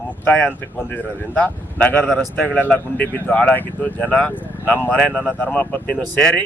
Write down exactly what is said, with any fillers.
ಮುಕ್ತಾಯ ಹಂತಕ್ಕೆ ಬಂದಿರೋದ್ರಿಂದ ನಗರದ ರಸ್ತೆಗಳೆಲ್ಲ ಗುಂಡಿ ಬಿದ್ದು ಹಾಳಾಗಿದ್ದು ಜನ ನಮ್ಮ ಮನೆ ನನ್ನ ಧರ್ಮಪತ್ನಿನೂ ಸೇರಿ